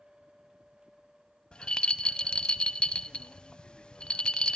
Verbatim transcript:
(no speech)